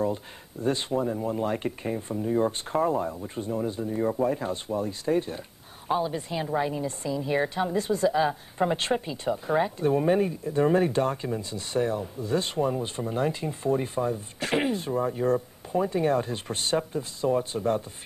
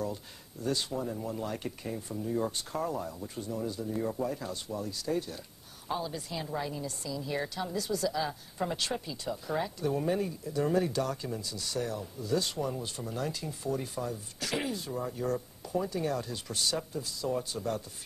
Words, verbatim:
world. This one and one like it came from New York's Carlisle, which was known as the New York White House while he stayed here. All of his handwriting is seen here. Tell me, this was uh, from a trip he took, correct? There were many. There were many documents in sale. This one was from a nineteen forty-five trip throughout Europe, pointing out his perceptive thoughts about the future.